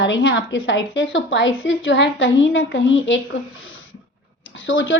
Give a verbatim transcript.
आ रही हैं आपके साइड से। सो स्पाइसेस जो है कहीं ना कहीं एक सोच और